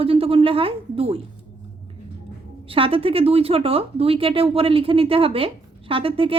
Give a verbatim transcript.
পর্যন্ত গুনলে হয় দুই। সাতের থেকে দুই ছোট, দুই কেটে উপরে লিখে নিতে হবে। সাতের থেকে